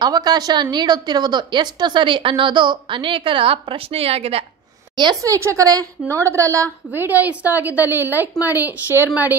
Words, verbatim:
ಅವಕಾಶ ನೀಡುತ್ತಿರುವುದು ಎಷ್ಟು ಸರಿ ಅನ್ನೋದು ಅನೇಕರ ಪ್ರಶ್ನೆಯಾಗಿದೆ. ಎಸ್ ವೀಕ್ಷಕರೇ, ನೋಡಿದ್ರಲ್ಲ, ವಿಡಿಯೋ ಇಷ್ಟ ಆಗಿದ್ದಲ್ಲಿ ಲೈಕ್ ಮಾಡಿ, ಶೇರ್ ಮಾಡಿ.